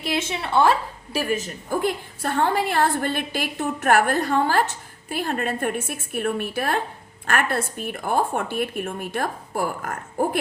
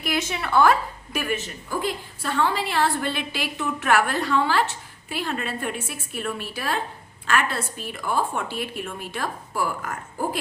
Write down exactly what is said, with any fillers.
or division. Okay, so how many hours will it take to travel? How much? three hundred thirty-six kilometers at a speed of forty-eight kilometers per hour. Okay.